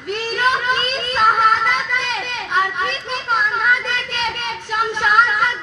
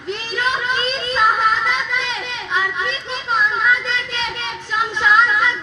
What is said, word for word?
वीरों की शहादत से अर्थी को कांधा देके शमशान